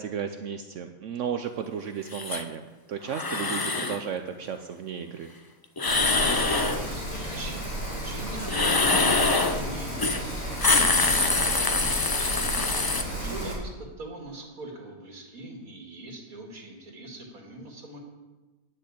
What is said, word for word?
играть вместе, но уже подружились в онлайне, то часто ли люди продолжают общаться вне игры? Все зависит от того, насколько вы близки и есть ли общие интересы помимо самой